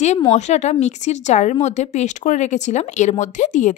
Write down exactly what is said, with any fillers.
যে মশলাটা মিক্সির জারের মধ্যে পেস্ট করে রেখেছিলাম এর মধ্যে দিয়ে